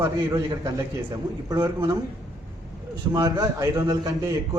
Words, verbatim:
ఈరోజు ఇక్కడ కండక్ట్ చేసాము. ఇప్పటి వరకు మనం సుమారుగా ఐదు వందల కంటే ఎక్కువ